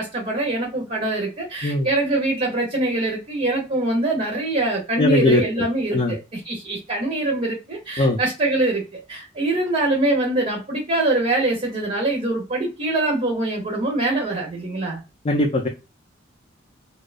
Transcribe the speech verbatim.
கஷ்டப்படுறேன். எனக்கும் கடன் இருக்கு. ம். எனக்கு வீட்ல பிரச்சனைகள் இருக்கு. எனக்கும் வந்து நெறைய கண்ணீர் வேலைகள் இருக்கு. எல்லாமே ஆ. இருக்கு. கண்ணீரும் இருக்கு, ஓ! கஷ்டங்களும் இருக்கு. இருந்தாலுமே வந்து நான் பிடிக்காத ஒரு வேலைய செஞ்சதுனால, இது ஒரு படி கீழ தான் போகும் என் குடும்பம். மேல வராது இல்லைங்களா? கண்டிப்பா. கண்